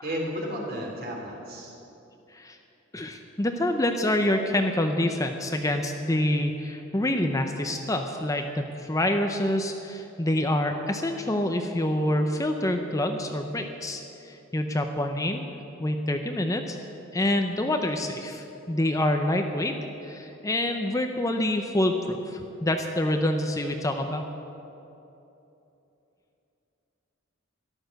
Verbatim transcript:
And what about the tablets? The tablets are your chemical defense against the really nasty stuff like the viruses. They are essential if your filter clogs or breaks. You drop one in, wait thirty minutes, and the water is safe. They are lightweight and virtually foolproof. That's the redundancy we talk about.